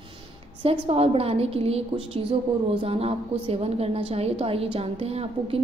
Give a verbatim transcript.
Sex power बढ़ाने के लिए कुछ चीज़ों को रोज़ाना आपको सेवन करना चाहिए। तो आइए जानते हैं आपको किन